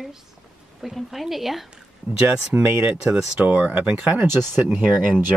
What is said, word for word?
If we can find it, yeah. Just made it to the store. I've been kind of just sitting here enjoying